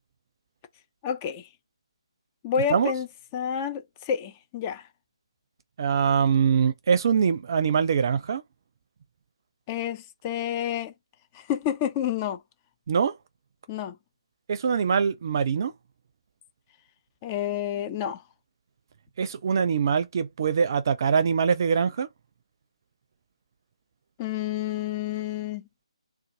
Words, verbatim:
Ok, voy a ¿Estamos? pensar, sí, ya. Am, ¿es un ni- animal de granja? Este, no, ¿No? no, ¿Es un animal marino? eh, no, ¿Es un animal que puede atacar animales de granja? Mm,